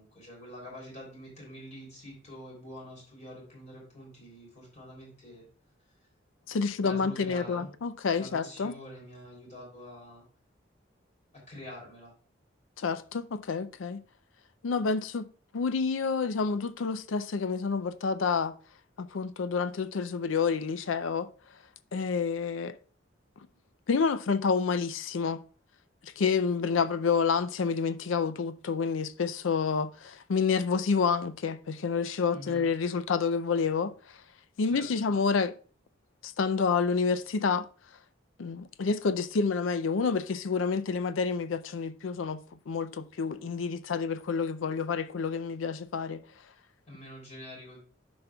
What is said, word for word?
Cioè quella capacità di mettermi lì zitto e buono a studiare e prendere appunti, fortunatamente Sei riuscito a caso mantenerla. la Okay, la certo. passione mi ha aiutato a a crearmela. Certo, okay, okay. No, penso pure io, diciamo tutto lo stress che mi sono portata appunto durante tutte le superiori, il liceo, ehm, prima lo affrontavo malissimo, perché mi prendeva proprio l'ansia, mi dimenticavo tutto, quindi spesso mi innervosivo anche, perché non riuscivo a ottenere Mh-mh. il risultato che volevo. Invece Certo. diciamo ora, stando all'università, mhmm, riesco a gestirmela meglio. uno perché sicuramente le materie mi piacciono di più, sono f molto più indirizzate per quello che voglio fare e quello che mi piace fare. È meno generico.